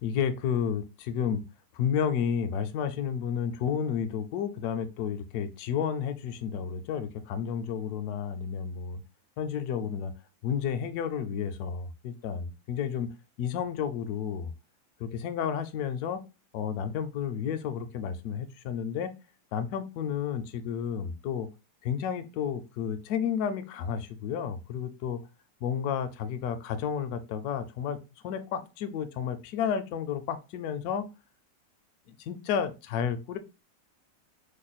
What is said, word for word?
이게 그 지금 분명히 말씀하시는 분은 좋은 의도고 그다음에 또 이렇게 지원해 주신다고 그러죠. 이렇게 감정적으로나 아니면 뭐 현실적으로나 문제 해결을 위해서 일단 굉장히 좀 이성적으로 그렇게 생각을 하시면서 어 남편분을 위해서 그렇게 말씀을 해 주셨는데 남편분은 지금 또 굉장히 또 그 책임감이 강하시고요. 그리고 또 뭔가 자기가 가정을 갖다가 정말 손에 꽉 쥐고 정말 피가 날 정도로 꽉 쥐면서 이 진짜 잘 꾸려